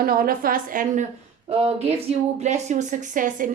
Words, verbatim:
on all of us and uh, gives you, bless you success in